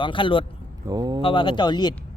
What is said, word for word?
สองคันรถเพราะว่าเขาเจ้ารีด